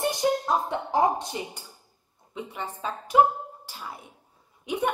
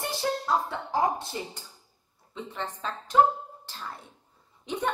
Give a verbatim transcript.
position of the object with respect to time. If the